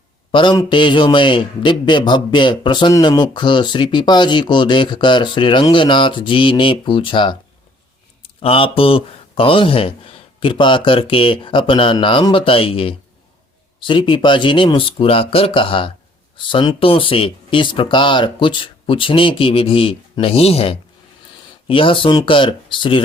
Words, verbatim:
परम तेजोमय दिव्य भव्य प्रसन्न मुख श्री पिपाजी को देखकर श्री रंगनाथ जी ने पूछा, आप कौन हैं? कृपा करके अपना नाम बताइए। श्री पिपाजी ने मुस्कुराकर कहा, संतों से इस प्रकार कुछ पूछने की विधि नहीं है। यह सुनकर श्री